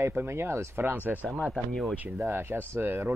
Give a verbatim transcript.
И поменялась. Франция сама там не очень, да. Сейчас